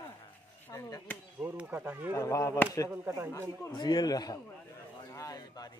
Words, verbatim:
গরু কাটা হয়ে গেল, ছাগল কাটা হয়ে গেল, জিয়েল রাখা।